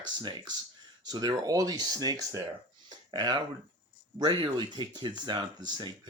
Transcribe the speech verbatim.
snakes. So there were all these snakes there, and I would regularly take kids down to the snake pit.